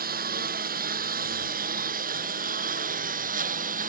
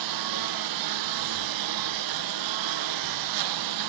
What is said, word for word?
(no speech)